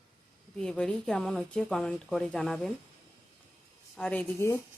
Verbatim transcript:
বিয়েবাড়ি কেমন হচ্ছে কমেন্ট করে জানাবেন। আর এদিকে